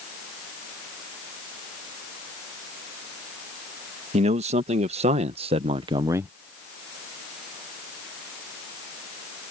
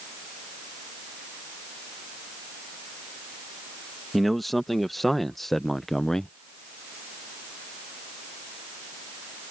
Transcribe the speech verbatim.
He knows something of science, said Montgomery.